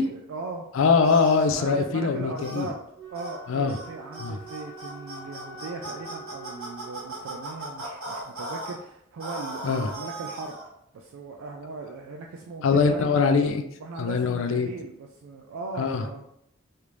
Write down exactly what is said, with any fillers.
اه اه اه اسرائيل الملك وميكائيل. الأعذار. اه في اه في عند اه في في اليهودية تقريبا أو النصرانية، مش مش متذكر. هو ال- ال- اه ملاك الحرب. بس هو هو هناك اسمه الله ميكائيل، ينور عليك، واحنا الله عندنا اسمه ينور عليك. ميكائيل بس. اه ف اه